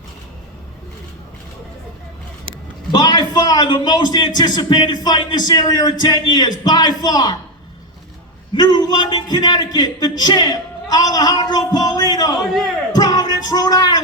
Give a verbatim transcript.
By far, the most anticipated fight in this area in ten years. By far. New London, Connecticut, the champ, Alejandro Paulino. Oh, yeah. Providence, Rhode Island.